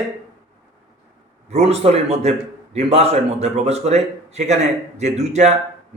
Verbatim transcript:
ভ্রূণস্থলীর মধ্যে ডিম্বাশয়ের মধ্যে প্রবেশ করে সেখানে যে দুইটা